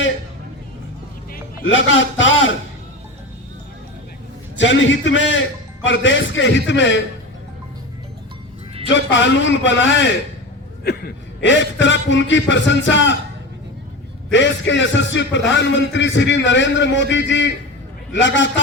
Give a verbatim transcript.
लगातार जनहित में, प्रदेश के हित में जो कानून बनाए, एक तरफ उनकी प्रशंसा देश के यशस्वी प्रधानमंत्री श्री नरेंद्र मोदी जी लगातार